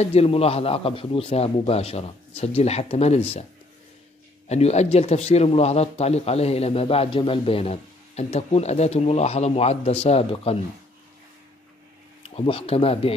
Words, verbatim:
سجل ملاحظة عقب حدوثها مباشرة، سجلها حتى ما ننسى. أن يؤجل تفسير الملاحظات والتعليق عليها إلى ما بعد جمع البيانات. أن تكون أداة الملاحظة معدة سابقا ومحكمة